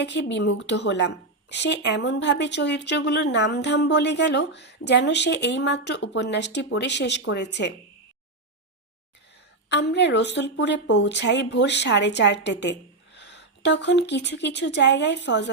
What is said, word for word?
দেখে বিমুগ্ধ হলাম। সে এমনভাবে চরিত্রগুলোর নামধাম বলে গেল যেন সে এইমাত্র উপন্যাসটি পড়ে শেষ করেছে। আমরা রসুলপুরে পৌঁছাই ভোর সাড়ে চারটেতে। তখন কিছু কিছু জায়গায় ফজর